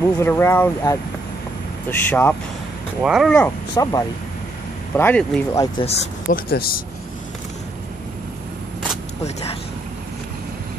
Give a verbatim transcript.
moving around at the shop. Well, I don't know, somebody. But I didn't leave it like this. Look at this. Look at that.